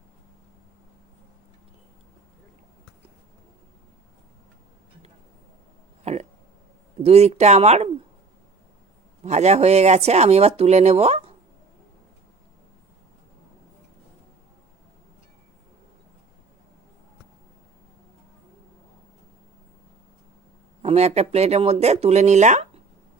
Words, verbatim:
আর দুই দিকটা আমার ভাজা হয়ে গেছে, আমি এবার তুলে নেব। আমি একটা প্লেটের মধ্যে তুলে নিলাম।